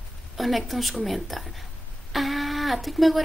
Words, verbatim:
Onde é que estão os comentários? Ah, tem que me agora